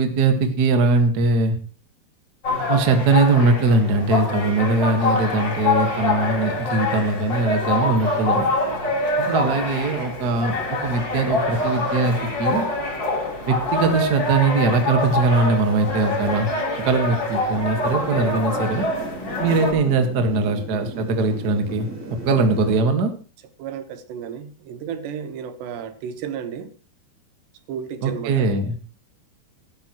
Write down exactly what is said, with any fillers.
విద్యార్థికి ఎలాగంటే ఆ శ్రద్ధనేది ఉండట్లేదండి. అంటే తన మీద గాని, లేదంటే తన జీవితంలో గాని, ఎలా గాని ఉండట్లేదండి. ఇప్పుడు అలాగే ఒక, ఒక విద్యార్థి ఒక ప్రతి విద్యార్థికి వ్యక్తిగత శ్రద్ధ అనేది ఎలా కల్పించగలమండి మనమైతే ఒకేళ? ఒకవేళ మీకు మీకున్నా సరే, పోనీ సరే, మీరైతే ఏం చేస్తారండి అలా శ్ర శ్రద్ధ కలిగించడానికి? చెప్పగలరండి కొద్దిగా ఏమన్నా? చెప్పగలను ఖచ్చితంగానే. ఎందుకంటే నేనొక టీచర్‌నండి. School okay. టీచర్‌నమాట.